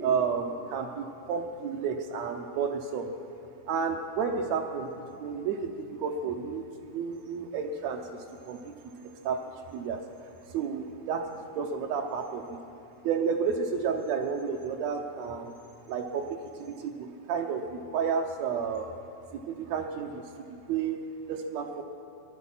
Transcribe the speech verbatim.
um, can be complex and burdensome. And when this happens, it will make it difficult for new, new, new entrances to compete with established players. So that is just another part of it. Then regulating social media in one way or the other, uh, like public utility, would kind of requires uh, significant changes to the way this platform